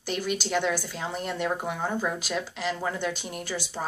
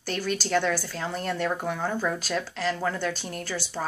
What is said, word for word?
they read together as a family, and they were going on a road trip, and one of their teenagers brought